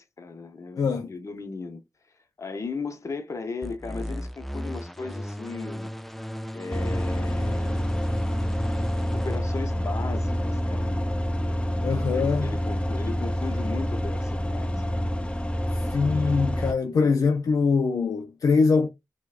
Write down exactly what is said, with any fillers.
cara, é, Ah, do, do menino. Aí mostrei pra ele, cara, mas eles confundem umas coisas assim, é, operações básicas, cara. Ele, aham. ele, confunde, ele confunde muito a operação básica. Sim, cara. Por exemplo, três ao